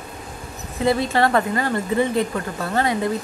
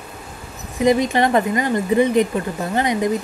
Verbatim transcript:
சில வீட்டிலலாம் பார்த்திங்கன்னா நம்மளுக்கு கிரில் கேட் போட்டிருப்பாங்க. ஆனால் இந்த வீட்டில்